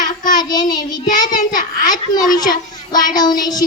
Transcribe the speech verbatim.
कार्याने विद्यार्थ्यांचा आत्मविश्वास वाढवणे